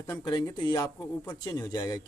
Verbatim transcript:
खत्म करेंगे तो ये आपको ऊपर चेंज हो जाएगा।